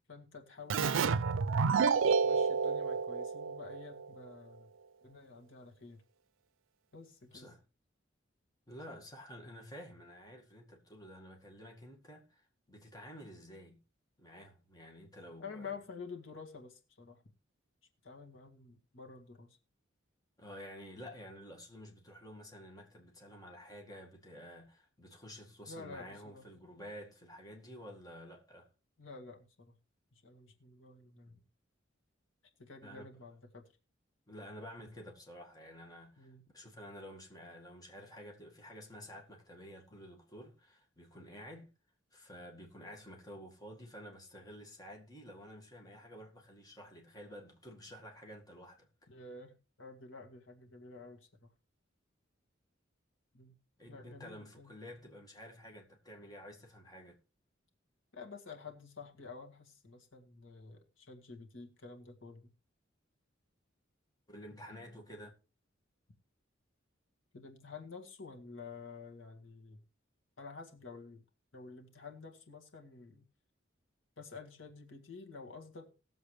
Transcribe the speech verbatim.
فانت تحاول تمشي الدنيا مع كويسين، وبقيت ب- ربنا يقضيها على خير. بس كده. صح. لا صح، انا فاهم، انا عارف اللي انت بتقوله ده، انا بكلمك انت بتتعامل ازاي معاهم، يعني انت لو. بتعامل معاهم في حدود الدراسة بس بصراحة، مش بتعامل معاهم بره الدراسة. اه يعني لا، يعني اللي اقصده مش بتروح لهم مثلا المكتب بتسألهم على حاجة، بت... آه، بتخش لا تتواصل لا معاهم في بصراحة. الجروبات في الحاجات دي ولا لا؟ لا لا بصراحة، مش أنا مش من النوع اللي احتكاك جامد انا مع الدكاترة. لا، انا بعمل كده بصراحة، يعني انا مم. بشوف ان انا لو مش مع... لو مش عارف حاجة، بتبقى في حاجة اسمها ساعات مكتبية لكل دكتور بيكون قاعد، فبيكون قاعد في مكتبه فاضي، فانا بستغل الساعات دي، لو انا مش فاهم اي حاجة بروح بخليه يشرح لي. تخيل بقى الدكتور بيشرح لك حاجة انت لوحدك. ياه آه، دي لا دي حاجة جميلة أوي بصراحة. مم. لا انت لما جميل في جميل. الكلية بتبقى مش عارف حاجة، انت بتعمل ايه؟ عايز تفهم حاجة. لا بسأل حد صاحبي أو أبحث مثلا آه، شات جي بي تي الكلام ده كله. والامتحانات وكده. في الامتحان نفسه ولا يعني، على حسب. لو لو الامتحان نفسه مثلا بسأل شات جي بي تي. لو قصدك